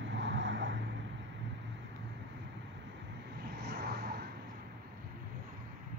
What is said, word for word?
(no speech)